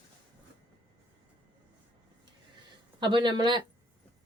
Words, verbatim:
അപ്പോൾ നമ്മളെ